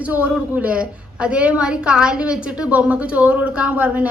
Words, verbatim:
ചോറ് കൊടുക്കൂലേ, അതേമാതിരി കാലിൽ വെച്ചിട്ട് ബൊമ്മക്ക് ചോറ് കൊടുക്കാൻ പറഞ്ഞു